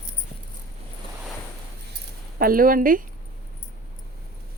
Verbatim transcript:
పళ్ళు అండి